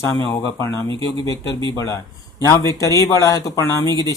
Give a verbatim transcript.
दिशा में होगा परिणामी, क्योंकि वेक्टर बी बड़ा है। यहाँ वेक्टर ए बड़ा है तो परिणामी की दिशा